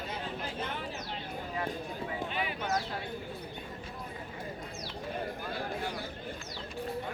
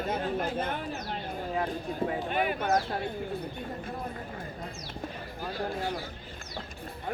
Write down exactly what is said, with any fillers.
ઉપર આશા રાખી